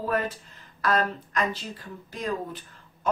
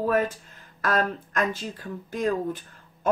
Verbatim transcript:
forward, um, and you can build